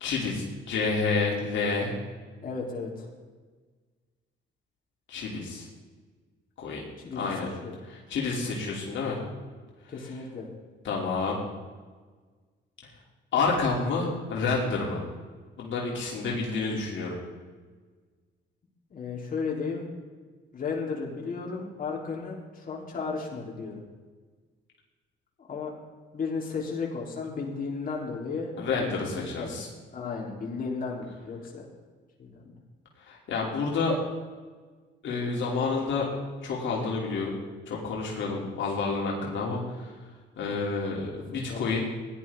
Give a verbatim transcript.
Çiliz. C H L. Evet evet. Çiliz. Koyayım. Çiliz Aynen. seçiyorum. Çiliz'i seçiyorsun değil mi? Kesinlikle. Tamam. Arkham mı? Render mı? Bunların ikisini de bildiğini düşünüyorum. Ee, şöyle diyeyim. Render'ı biliyorum. Arkham'ı şu an çağrışmadı diyorum. Ama birini seçecek olsam bildiğinden dolayı Render'ı seçersin. aynen bildiğinden dolayı yoksa şeyden mi? Ya burada e, zamanında çok aldığını biliyorum. Çok konuşmayalım mal varlığının hakkında ama e, Bitcoin